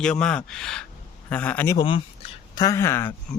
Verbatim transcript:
เยอะมากนะฮะอันนี้ผมถ้าหาก